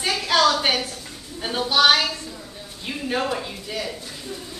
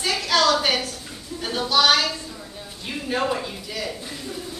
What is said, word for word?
sick elephant, and the lines, "You know what you did."